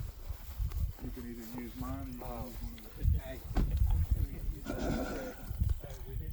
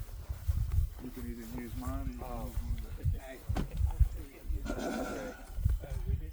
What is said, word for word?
You can either use mine or you can use one of those.